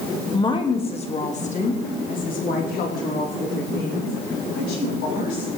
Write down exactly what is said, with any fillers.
My Missus Ralston, as his wife helped her off with her things, but you are so